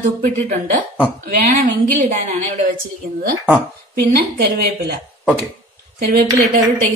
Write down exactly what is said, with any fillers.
തുപ്പിട്ടിട്ടുണ്ട്. വേണമെങ്കിൽ ഇടാനാണ് ഇവിടെ വെച്ചിരിക്കുന്നത്. പിന്നെ കരുവേപ്പില, കരുവേപ്പില ഇട്ട ഒരു